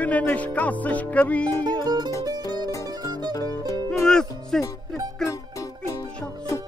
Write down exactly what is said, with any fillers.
nem nas calças cabia. A ser grande já sou